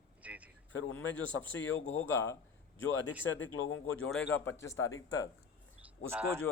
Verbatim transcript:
जी जी। फिर उनमें जो सबसे योग्य होगा, जो अधिक से अधिक लोगों को जोड़ेगा पच्चीस तारीख तक, उसको जो